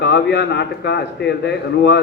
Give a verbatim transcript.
ಕಾವ್ಯ ನಾಟಕ ಅಷ್ಟೇ ಅಲ್ಲದೆ ಅನುವಾದ